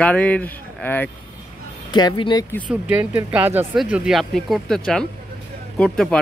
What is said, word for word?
গাড়ির ক্যাবিনে কিছু ডেন্টের কাজ আছে, যদি আপনি করতে চান করতে পারেন।